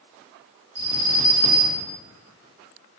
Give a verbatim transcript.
(no speech)